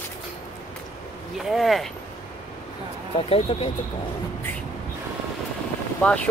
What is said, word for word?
Yeah! Toca aí, toca aí, toca aí. Baixou.